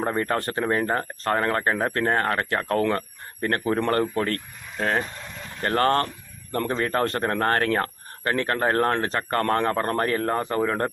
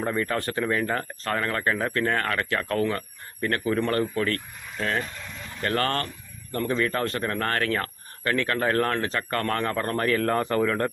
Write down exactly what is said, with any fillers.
നമ്മുടെ വീട്ടാവശ്യത്തിന് വേണ്ട സാധനങ്ങളൊക്കെ ഉണ്ട്. പിന്നെ അടയ്ക്ക, കവുങ്ങ്, പിന്നെ കുരുമുളക് പൊടി, എല്ലാം നമുക്ക് വീട്ടാവശ്യത്തിന്, നാരങ്ങ, കണ്ണി കണ്ട എല്ലാം ഉണ്ട്, ചക്ക, മാങ്ങ, പറഞ്ഞമാതിരി എല്ലാ സൗകര്യമുണ്ട്.